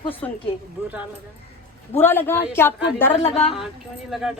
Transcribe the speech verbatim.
कुछ सुन के बुरा लगा बुरा लगा कि आपको डर लगा? क्यों नहीं लगा?